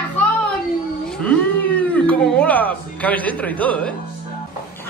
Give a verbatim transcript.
¡Mmm! ¡Cómo mola! Cabes dentro y todo, ¿eh?